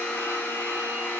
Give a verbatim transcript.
(no speech)